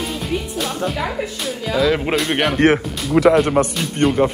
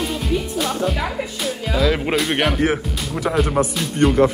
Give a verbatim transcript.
Beats machen. Dankeschön, ja. Ey, Bruder, übel gerne. Hier, die gute alte Massivbiografie.